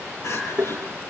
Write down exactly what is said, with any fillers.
(no speech)